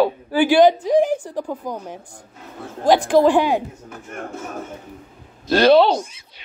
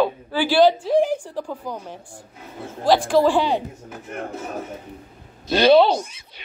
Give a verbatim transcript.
We got this in the performance. Let's go ahead. Yo!